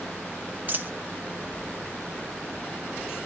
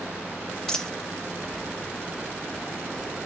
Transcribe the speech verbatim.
(no speech)